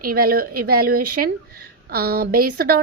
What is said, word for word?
evalu evaluation uh, based on